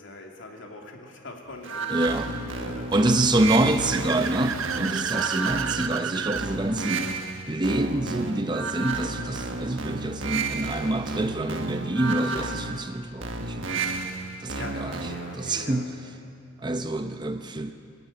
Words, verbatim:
Jetzt habe ich aber auch genug davon. Ja. Und das ist so neunziger, ne? Und das ist auch so neunziger. Also ich glaube, diese ganzen Läden, so wie die da sind, das, das also ich jetzt in, in einem Madrid oder in Berlin oder sowas, das funktioniert überhaupt nicht. Das kann gar nicht. Das, also für